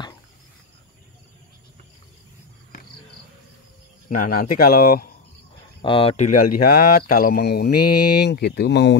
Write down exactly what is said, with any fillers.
Nah nanti kalau uh, dilihat kalau menguning gitu, menguning